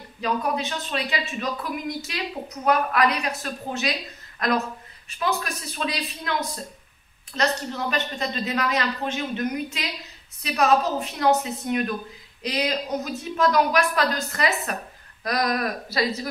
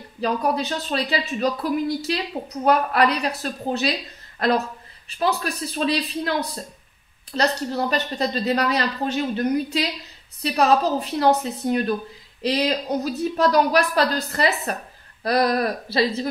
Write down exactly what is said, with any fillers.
Il y a encore des choses sur lesquelles tu dois communiquer pour pouvoir aller vers ce projet. Alors, je pense que c'est sur les finances. Là, ce qui vous empêche peut-être de démarrer un projet ou de muter, c'est par rapport aux finances, les signes d'eau. Et on vous dit pas d'angoisse, pas de stress. Euh, j'allais dire